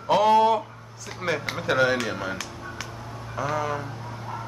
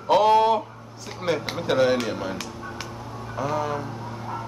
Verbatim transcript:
Oh, sick me. Let me tell you anyway, man. Um,